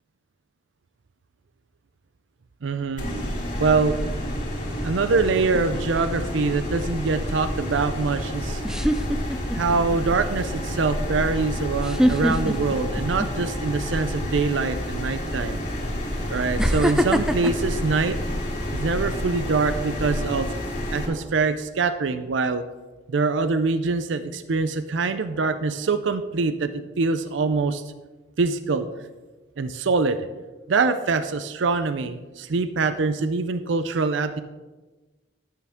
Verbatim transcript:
Hmm. Well, another layer of geography that doesn't get talked about much is how darkness itself varies around, around the world, and not just in the sense of daylight and nighttime. Right? So in some places, night is never fully dark because of atmospheric scattering, while there are other regions that experience a kind of darkness so complete that it feels almost physical and solid. That affects astronomy, sleep patterns, and even cultural attitudes.